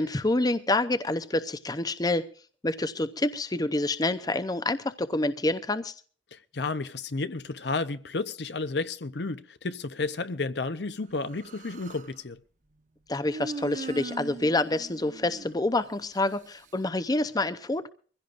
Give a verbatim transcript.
Im Frühling, da geht alles plötzlich ganz schnell. Möchtest du Tipps, wie du diese schnellen Veränderungen einfach dokumentieren kannst? Ja, mich fasziniert nämlich total, wie plötzlich alles wächst und blüht. Tipps zum Festhalten wären da natürlich super, am liebsten natürlich unkompliziert. Da habe ich was Tolles für dich. Also wähle am besten so feste Beobachtungstage und mache jedes Mal ein Foto